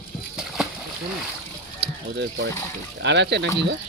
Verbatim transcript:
ওদের পরে আর আছে নাকি গো?